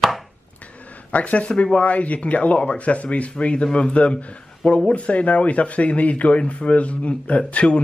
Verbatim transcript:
Accessory wise, you can get a lot of accessories for either of them. What I would say now is I've seen these going for as uh, two